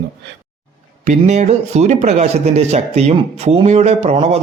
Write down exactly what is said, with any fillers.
പിന്നീട് സൂര്യപ്രകാശത്തിൻ്റെ ശക്തിയും ഭൂമിയുടെ ഭ്രമണപഥ